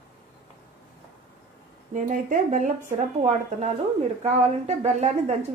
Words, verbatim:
నేనైతే బెల్లపు సిరప్ వాడుతున్నాను. మీరు కావాలంటే బెల్లాన్ని దంచి